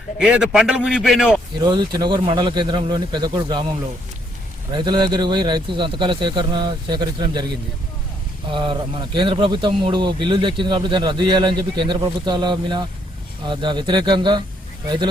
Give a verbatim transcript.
ఏదైతే పంటలు మునిగిపోయినాయో. ఈ రోజు చిన్నగూరు మండల కేంద్రంలోని పెద్దకోడు గ్రామంలో రైతుల దగ్గరికి పోయి రైతు సంతకాల సేకరణ సేకరించడం జరిగింది. మన కేంద్ర ప్రభుత్వం మూడు బిల్లులు తెచ్చింది కాబట్టి దాన్ని రద్దు చేయాలని చెప్పి కేంద్ర ప్రభుత్వాల మీద వ్యతిరేకంగా రైతుల